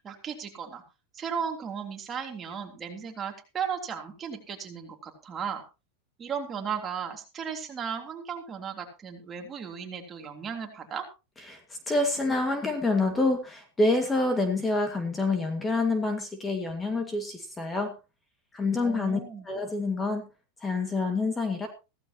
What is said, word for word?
약해지거나 새로운 경험이 쌓이면 냄새가 특별하지 않게 느껴지는 것 같아. 이런 변화가 스트레스나 환경 변화 같은 외부 요인에도 영향을 받아? 스트레스나 환경 변화도 뇌에서 냄새와 감정을 연결하는 방식에 영향을 줄 수 있어요. 감정 반응이 어, 달라지는 건 자연스러운 현상이라